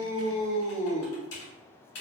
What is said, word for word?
(no speech)